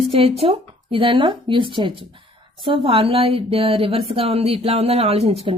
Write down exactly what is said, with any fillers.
Use చేయొచ్చు, ఇదన్నా use చేయొచ్చు. సో ఫార్ములా రివర్స్ గా ఉంది, ఇట్లా ఉందని ఆలోచించుకోండి.